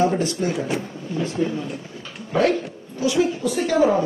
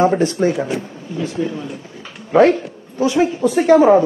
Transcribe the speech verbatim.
यहाँ पे डिस्प्ले कर रहे हैं राइट, तो उसमें उससे क्या मुराद